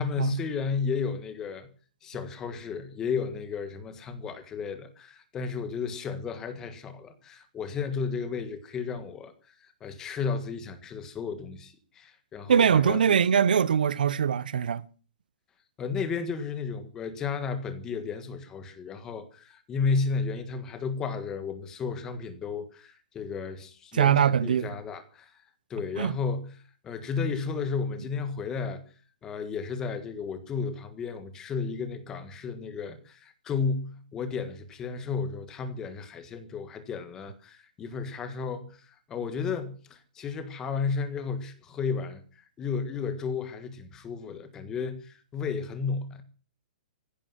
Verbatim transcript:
他们啊，虽然也有那个小超市，也有那个什么餐馆之类的，但是我觉得选择还是太少了。我现在住的这个位置可以让我呃吃到自己想吃的所有东西，然那边有中，后大概那边应该没有中国超市吧？山上。呃，那边就是那种呃加拿大本地的连锁超市，然后因为现在原因，他们还都挂着我们所有商品都这个加拿大原产地本地的。加拿大，对，然后呃值得一说的是，我们今天回来，呃也是在这个我住的旁边，我们吃了一个那港式的那个粥，我点的是皮蛋瘦肉粥，他们点的是海鲜粥，还点了一份叉烧，呃，我觉得其实爬完山之后吃喝一碗热热粥还是挺舒服的，感觉胃很暖。